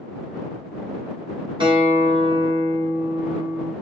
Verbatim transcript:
(no speech)